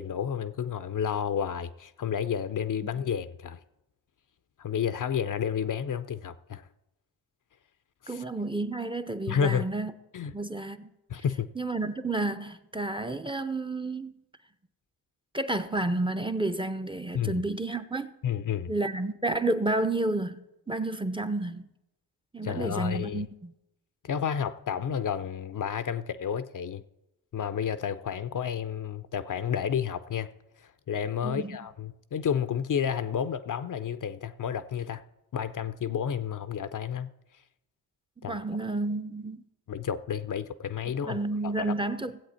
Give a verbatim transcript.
Đủ hông em cứ ngồi em lo hoài, hông lẽ giờ đem đi bán vàng trời. Hông lẽ giờ tháo vàng ra đem đi bán để đóng tiền học à? Cũng là một ý hay đấy, tại vì vàng đang có giá. Nhưng mà nói chung là cái, ưm, cái tài khoản mà em để dành để Ừm. chuẩn bị đi học á, Ừm, ừm. là đã được bao nhiêu rồi? Bao nhiêu phần trăm rồi? Em đã Trời để dành được bao nhiêu? ơi! Cái khóa học tổng là gần ba trăm triệu á chị. Mà bây giờ tài khoản của em, tài khoản để đi học nha, là em mới, Ừm. ờm, nói chung cũng chia ra thành bốn đợt đóng là nhiêu tiền ta? Mỗi đợt nhiêu ta? ba trăm chia bốn em hổng giỏi toán lắm. Tầm Khoảng, ờ bảy chục đi, bảy chục phẩy mấy, đúng hông? gần Đợt là gần đợt tám chục.